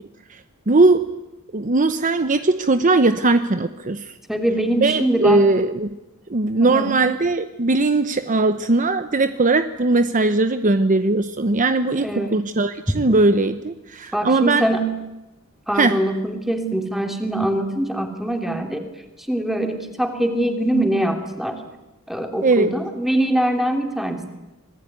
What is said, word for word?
Bunu sen gece çocuğa yatarken okuyorsun. Tabii benim Ve şimdi bak. E, normalde bilinçaltına direkt olarak bu mesajları gönderiyorsun. Yani bu ilkokul evet. çağı için böyleydi. Bak Ama ben sen, pardon lafını kestim. Sen şimdi anlatınca aklıma geldi. Şimdi böyle kitap hediye günü mü ne yaptılar e, okulda? Evet. Velilerden bir tanesi